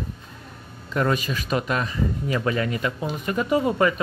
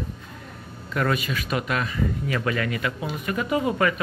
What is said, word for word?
Короче, что-то не были они так полностью готовы, поэтому